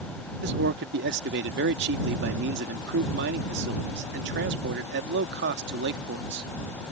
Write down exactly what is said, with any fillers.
This ore could be excavated very cheaply by means of improved mining facilities and transported at low cost to lake ports.